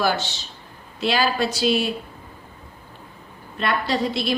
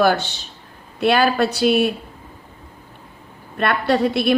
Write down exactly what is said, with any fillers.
વર્ષ. ત્યાર પછી પ્રાપ્ત થતી કિંમત